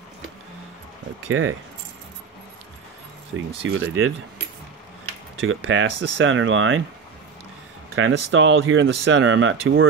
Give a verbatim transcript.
Okay, so you can see what I did. Took it past the center line. Kind of stalled here in the center. I'm not too worried.